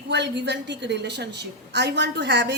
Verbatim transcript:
equal give and take relationship. I want to have a